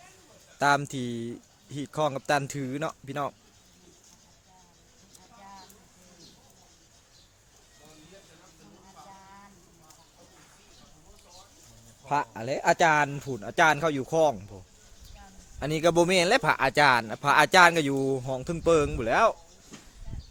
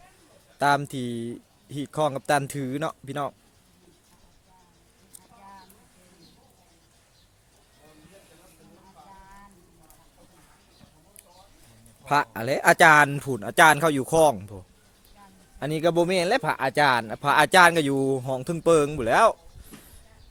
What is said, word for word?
ตามที่หีดคล้องกับตันถือเนาะพี่น้องพระอะไรอาจารย์ผุนอาจารย์เขาอยู่คล้องพออันนี้ก็โบเมนและพระอาจารย์พระอาจารย์ก็อยู่ห้องทึ่งเปิงหมดแล้ว